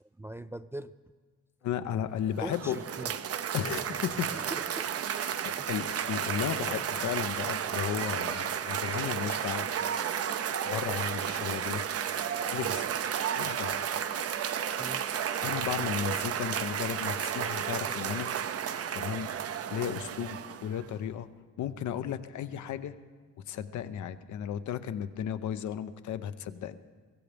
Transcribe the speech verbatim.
ما يبدل. انا انا اللي بحبه ال- ال- اللي انا بحبه فعلا بقى اللي هو الجمهور ملوش دعوه بره عن الرياضيات. هو بس تمام. انا بعمل مزيكا، انت مجرد ما تسمعها تعرف ان انا تمام ليا اسلوب وليا طريقه، ممكن اقول لك اي حاجه وتصدقني عادي. يعني لو قلت لك ان الدنيا بايظه وانا مكتئب هتصدقني.